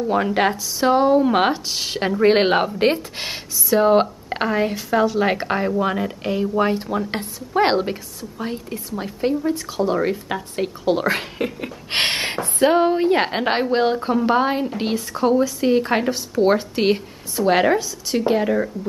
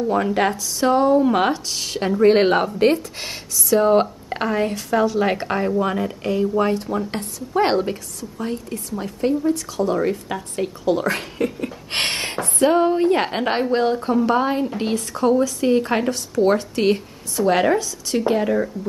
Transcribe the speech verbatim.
won that so much and really loved it, so I felt like I wanted a white one as well, because white is my favorite color, if that's a color. So yeah, and I will combine these cozy kind of sporty sweaters together